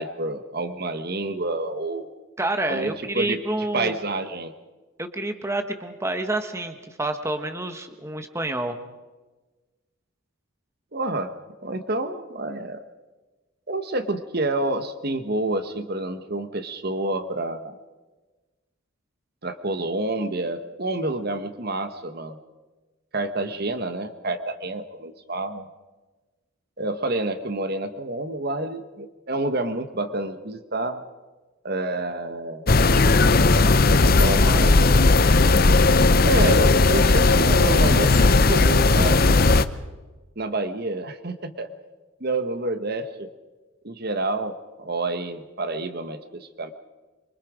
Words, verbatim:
por alguma língua ou Cara, algum eu tipo queria ir para de, de um, paisagem? eu queria ir para tipo um país assim, que falasse pelo menos um espanhol. Porra, então, é, eu não sei quanto que é, ó, se tem voo, assim, por exemplo, de uma pessoa pra, pra Colômbia. Colômbia é um lugar muito massa, mano. Cartagena, né? Cartagena, como eles falam. Eu falei, né, que eu morei na Colômbia, lá ele é um lugar muito bacana de visitar. É, eu penso normalmente na Bahia, não, no Nordeste, em geral, ou aí Paraíba, mais especificamente.